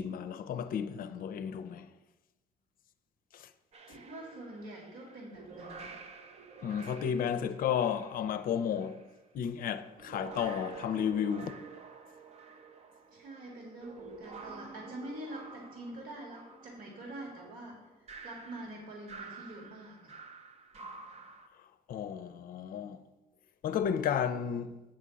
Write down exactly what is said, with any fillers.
มาแล้วเขาก็มาตีเป็นของตัวเองถูกไหมก็ส่วนใหญ่ก็เป็นแบบนั้นอืมพอตีแบรนด์เสร็จก็เอามาโปรโมทยิงแอดขายต่อทำรีวิวใช่เป็นเรื่องของการตลาดอาจจะไม่ได้รับจากจีนก็ได้รับจากไหนก็ได้แต่ว่ารับมาในปริมาณที่เยอะมากอ๋อมันก็เป็นการ